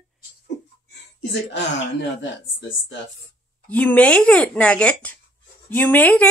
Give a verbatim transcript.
He's like, ah, now that's the stuff. You made it, Nugget. You made it.